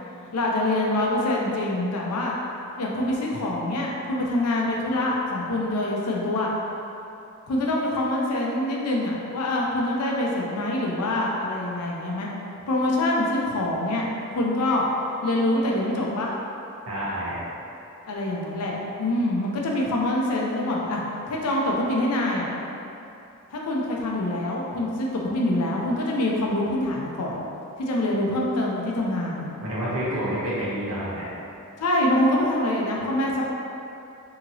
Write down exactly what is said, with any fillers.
เราจะเรียนร้อยเปอร์เซ็นต์จริงแต่ว่าอย่างคุณไปซื้อของเนี่ยคุณไปทำงานในธุระของคุณโดยส่วนตัวคุณก็ต้องมี common sense นิดนึงอ่ะว่าคุณต้องได้ใบเสร็จไหมหรือว่าอะไรยังไงใช่ไหมโปรโมชั่นซื้อของเนี่ยคุณก็เรียนรู้แต่ยังไม่จบปะใช่อะไรอย่างนี้แหละอืมมันก็จะมี common sense ทั้งหมดอ่ะให้จองตั๋วเครื่องบินให้นายถ้าคุณเคยทำอยู่แล้วคุณซื้อตั๋วเครื่องบินอยู่แล้วคุณก็จะมีความรู้พื้นฐานก่อนที่จะเรียนรู้เพิ่มเติมที่ทำงานหมายถึงว่าซื้อตั๋วไม่เป็นเองนี่หรอใช่เราก็ไม่ทำอะไรนะพ่อแม่สัก